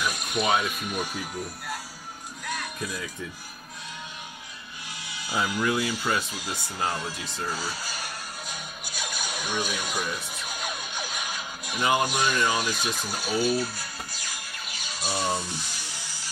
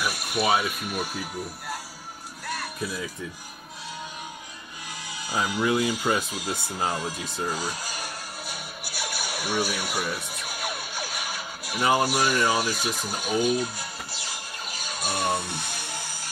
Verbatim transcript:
have quite a few more people connected. I'm really impressed with this Synology server. Really impressed. And all I'm running it on is just an old um,